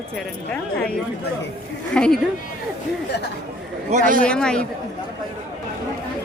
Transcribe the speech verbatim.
వచ్చారంట ఐదు ఐదు ఏమో ఐదు